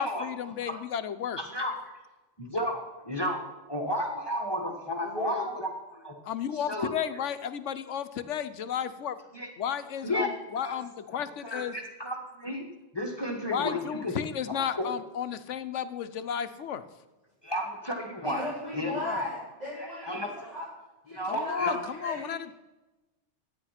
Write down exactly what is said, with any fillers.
freedom day, we gotta work. Um, you off today, right? Everybody off today, July fourth. Why is why um the question is why Juneteenth is not um on the same level as July fourth? I'm telling you why. Yeah. Come on, come on, one at a